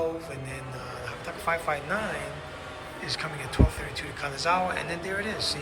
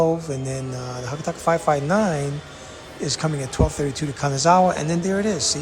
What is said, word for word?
and then uh, the Hakataka five five nine is coming at twelve thirty-two to Kanazawa, and then there it is. See?